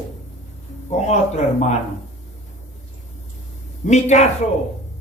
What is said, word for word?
con otro hermano. Mi caso